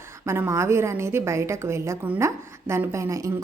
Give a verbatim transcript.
మనం ఆవిరి అనేది బయటకు వెళ్ళకుండా దానిపైన ఇంకో